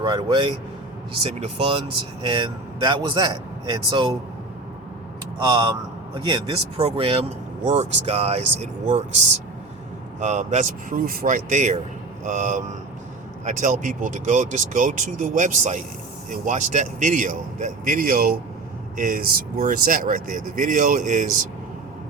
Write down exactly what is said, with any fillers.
right away. He sent me the funds, and that was that. And so, um, again, this program works, guys. It works. Um, that's proof right there. Um, I tell people to go, just go to the website and watch that video. That video is where it's at right there. The video is